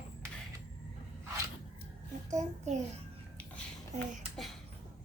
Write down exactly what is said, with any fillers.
Thank you.